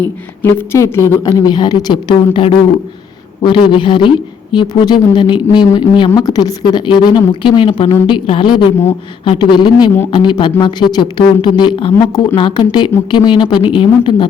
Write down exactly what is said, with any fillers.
Lift చేయట్లేదు అని విహారీ చెప్తూ ఉంటాడు. ఒరే విహారీ, ఈ పూజ ఉందని మేము మీ అమ్మకు తెలుసు కదా, ఏదైనా ముఖ్యమైన పనుండి రాలేదేమో, అటు వెళ్ళిందేమో అని పద్మాక్షి చెప్తూ ఉంటుంది. అమ్మకు నాకంటే ముఖ్యమైన పని ఏముంటుందా